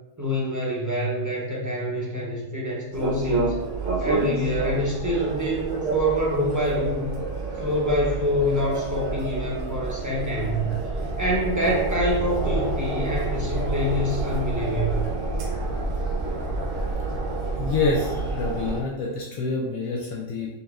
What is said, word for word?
knowing very well that the terrorists and spread explosives everywhere and still they move forward room by room, floor by floor without stopping even for a second. And that type of duty and discipline is unbelievable. Yes, Ravi, you know that the story of Major Sandeep